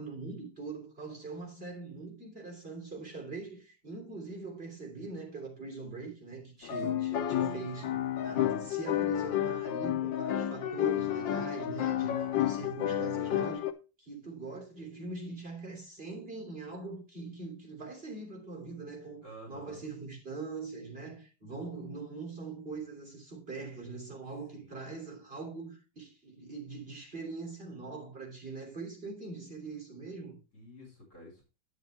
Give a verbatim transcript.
no mundo todo, por causa de ser uma série muito interessante sobre xadrez. Inclusive, eu percebi, né, pela Prison Break, né, que te, te, te fez uh, se aprisionar ali com vários fatores legais, né, de, de circunstâncias novas, que tu gosta de filmes que te acrescentem em algo que, que, que vai servir para a tua vida, né, com uhum. novas circunstâncias, né, vão, não, não são coisas assim supérfluas, né, são algo que traz algo de, de, de experiência nova para ti, né, foi isso que eu entendi, seria isso mesmo? Isso, cara, isso